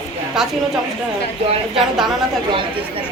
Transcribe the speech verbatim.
কাছে চামচটা যেন দানা না থাকে।